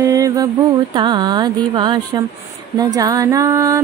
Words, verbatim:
सर्वभूतादिवासं न जानामि